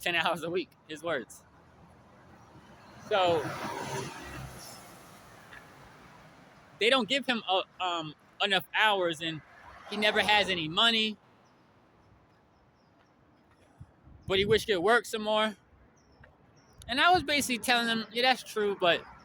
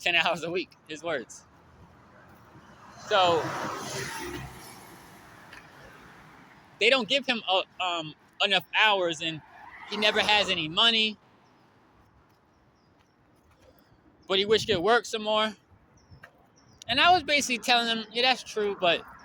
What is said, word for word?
ten hours a week, his words. So they don't give him uh, um, enough hours, and he never has any money. But he wish he could work some more. And I was basically telling him, yeah, that's true, but